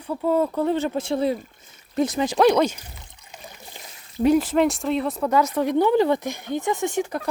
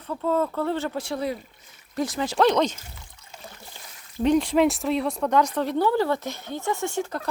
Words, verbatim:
Коли вже почали більш-менш... Ой, ой! Більш-менш свої господарства відновлювати, і ця сусідка